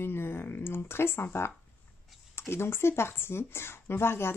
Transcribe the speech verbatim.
Une, donc très sympa. Et donc c'est parti, on va regarder